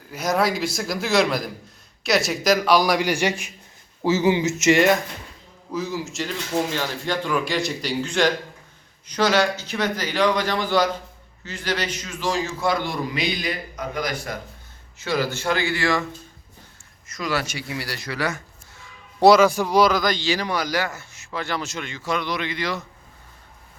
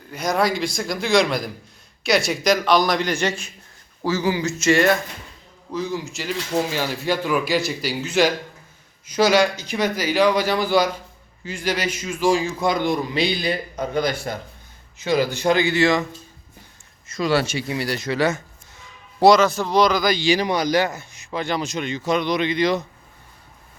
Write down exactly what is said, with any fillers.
herhangi bir sıkıntı görmedim. Gerçekten alınabilecek uygun bütçeye uygun bütçeli bir kombi yani. Fiyat olarak gerçekten güzel. Şöyle iki metre ilave bacamız var. yüzde beş yüzde on yukarı doğru meyilli arkadaşlar. Şöyle dışarı gidiyor. Şuradan çekimi de şöyle. Bu arası bu arada Yeni Mahalle. Şu bacamız şöyle yukarı doğru gidiyor.